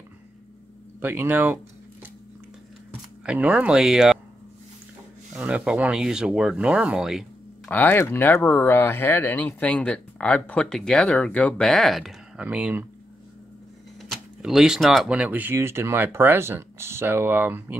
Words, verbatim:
But you know, I normally, uh, I don't know if I want to use the word normally, I have never uh, had anything that I've put together go bad. I mean, at least not when it was used in my presence. So, um, you